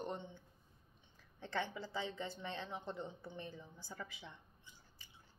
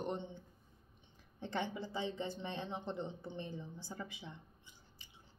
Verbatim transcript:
Doon, may kain pala tayo guys. May ano ako doon, pomelo. Masarap siya.